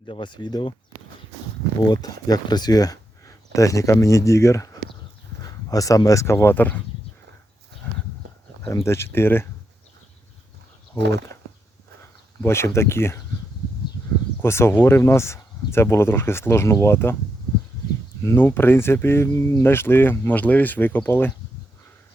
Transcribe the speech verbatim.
Для вас відео, от як працює техніка міні-дігер, а саме ескаватор ем де чотири. От. Бачив такі косогори в нас, це було трошки сложнувато. Ну, в принципі, знайшли можливість, викопали